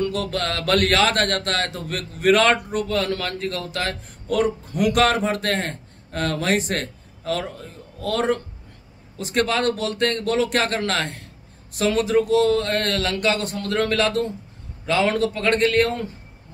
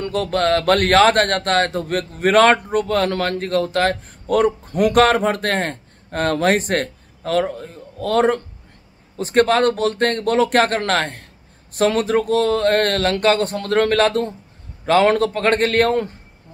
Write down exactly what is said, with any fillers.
उनको बल याद आ जाता है तो विराट रूप हनुमान जी का होता है और हुंकार भरते हैं वहीं से। और और उसके बाद वो बोलते हैं कि बोलो क्या करना है, समुद्र को, लंका को समुद्र में मिला दूं, रावण को पकड़ के ले आऊं,